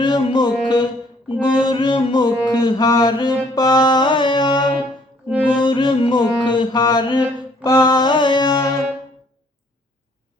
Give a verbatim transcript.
ਗੁਰਮੁਖ ਗੁਰਮੁਖ ਹਰ ਪਾਇਆ, ਗੁਰਮੁਖ ਹਰ ਪਾਇਆ।